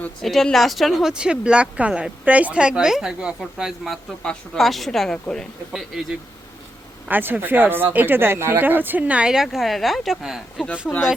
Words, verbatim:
এটা last one হচ্ছে black colour, price থাকবে থাকবে অফার প্রাইস মাত্র পাঁচশো টাকা পাঁচশো টাকা করে। এই যে আচ্ছা ফিয়ার্স এটা দেখেন, এটা হচ্ছে নাইরা ঘারারা, এটা খুব সুন্দর